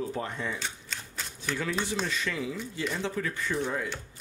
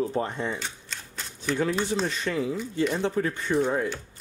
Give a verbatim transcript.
by hand. So you're going to use a machine, you end up with a puree.